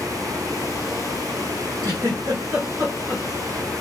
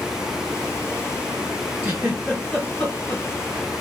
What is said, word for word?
(no speech)